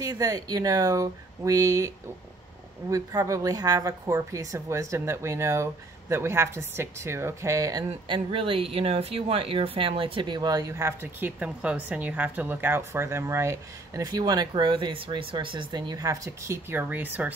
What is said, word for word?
see that, you know, we we probably have a core piece of wisdom that we know that we have to stick to, okay? And and really, you know, if you want your family to be well, you have to keep them close and you have to look out for them, right? And if you want to grow these resources, then you have to keep your resources